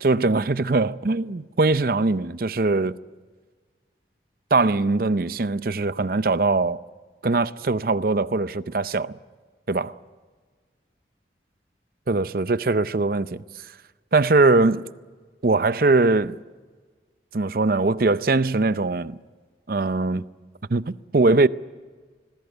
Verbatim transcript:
就是整个这个婚姻市场里面，就是大龄的女性就是很难找到跟她岁数差不多的，或者是比她小的，对吧？是的，是的，这确实是个问题。但是我还是怎么说呢？我比较坚持那种，嗯，不违背